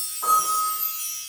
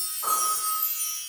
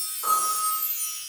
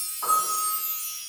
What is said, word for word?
(no speech)